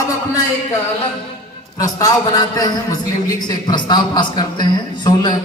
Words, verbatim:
अब अपना एक अलग प्रस्ताव बनाते हैं, मुस्लिम लीग से एक प्रस्ताव पास करते हैं। सोलह